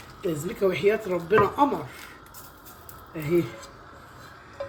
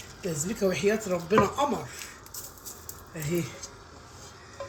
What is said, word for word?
تزميكة وحياة ربنا قمر اهي.